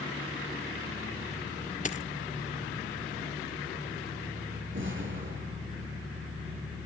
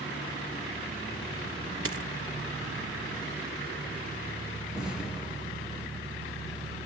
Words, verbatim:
(no speech)